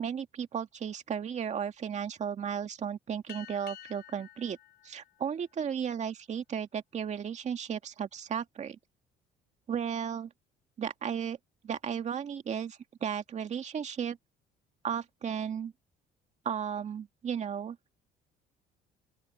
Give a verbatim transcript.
Many people chase career or financial milestone thinking they'll feel complete, only to realize later that their relationships have suffered. Well, the I- the irony is that relationship often um you know